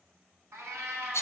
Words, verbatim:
(no speech)